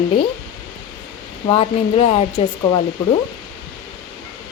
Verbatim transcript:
వాటిని ఇందులో యాడ్ చేసుకోవాలి. ఇప్పుడు